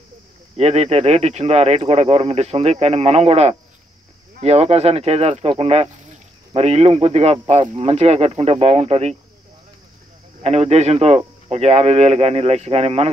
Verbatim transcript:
ఏదైతే రేట్ ఇచ్చిందో ఆ రేటు కూడా గవర్నమెంట్ ఇస్తుంది. కానీ మనం కూడా ఈ అవకాశాన్ని చేజార్చుకోకుండా మరి ఇల్లు కొద్దిగా మంచిగా కట్టుకుంటే బాగుంటుంది అనే ఉద్దేశంతో ఒక యాభై వేలు కానీ లక్ష కానీ మన